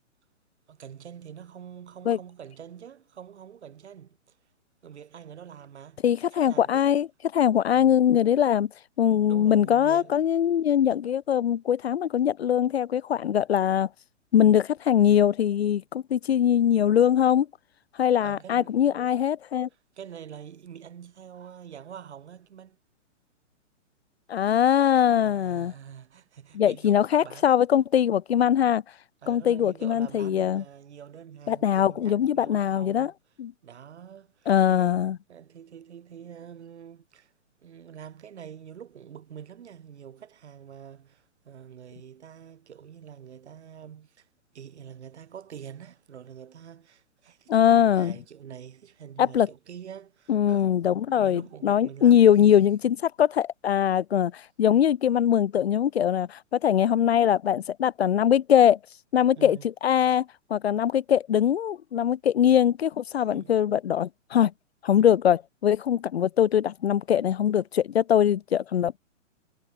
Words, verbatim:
Ờ, cạnh tranh thì nó không không Vậy không có cạnh tranh chứ, không không có cạnh tranh, việc ai người đó làm mà, thì khách khách hàng của hàng cứ ai khách hàng của ai người người đấy làm. đúng Ừm, rồi, mình có có người nh nh nhận cái, ờm, cuối tháng mình có nhận lương theo cái khoản, gọi là, mình được khách hàng nhiều thì công ty chia nh nhiều lương hông? Hay à, là cái ai cũng như ai hết ha? cái này là mình ăn theo, a, dạng hoa hồng á, Kim Anh. À! À, Vậy mình thì nó không khác bạn so với công ty của Kim Anh ha. à, Công ty nó của như Kim kiểu Anh là thì, bán, ờ, à, nhiều đơn bạn hàng thì nào mình cũng giống ăn như bạn theo hoa nào vậy đó. hồng. Ừm. Đó, thì, Ờ. ờ, thì thì thì thì, ờm, ừm, làm cái này nhiều lúc cũng bực mình lắm nha, nhiều khách hàng mà, ờ, người ta, kiểu như là, người ta ỷ là người ta có tiền á, rồi là người ta hay thích phàn Ờ. nàn kiểu này, thích phàn Áp nàn lực. kiểu kia á, ờ, Ừm, đúng nhiều rồi, lúc cũng bực nói mình lắm. nhiều nhiều những chính sách có thể à, c giống như Kim Anh mường tượng giống kiểu là có thể ngày hôm nay là bạn sẽ đặt là năm cái kệ, năm cái kệ Ừm. chữ A hoặc là năm cái kệ đứng, năm cái kệ nghiêng, cái hôm sau bạn Ừm. kêu bạn đổi: "Thôi, hổng được rồi, với khung cảnh của tôi, tôi đặt năm kệ này hông được, chuyển cho tôi đi, chở khẩn nập."